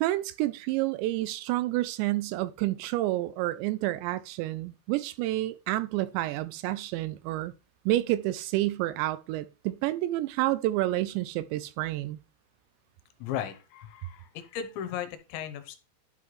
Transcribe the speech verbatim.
Fans could feel a stronger sense of control or interaction, which may amplify obsession or make it a safer outlet, depending on how the relationship is framed. Right. It could provide a kind of